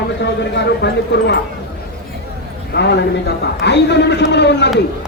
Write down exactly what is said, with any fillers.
చౌదరి గారు బండి కుర్వ రావాలండి మీ తప్ప ఐదు నిమిషంలో ఉన్నది.